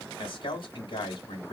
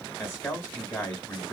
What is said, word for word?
As scouts and guides bring